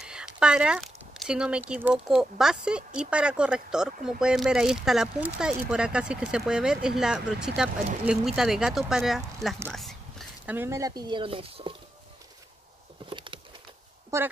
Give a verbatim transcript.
para, si no me equivoco, base y para corrector. Como pueden ver, ahí está la punta y por acá sí que se puede ver, es la brochita, lengüita de gato para las bases. También me la pidieron eso. Por acá